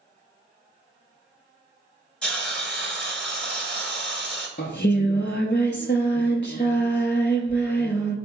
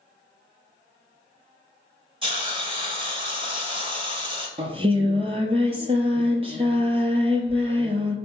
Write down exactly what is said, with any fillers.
You are my sunshine, my only